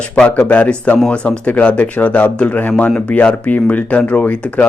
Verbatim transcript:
ಅಶ್ಫಾಕ್ ಬ್ಯಾರಿಸ್ ಸಮೂಹ ಸಂಸ್ಥೆಗಳ ಅಧ್ಯಕ್ಷರಾದ ಅಬ್ದುಲ್ ರೆಹಮಾನ್, ಬಿಆರ್ಪಿ, ಮಿಲ್ಟನ್ ರೋಹಿತ್